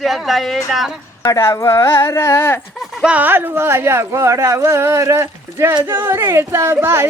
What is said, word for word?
गोडावर बालवाया गोडावर जेजुरीचा बाई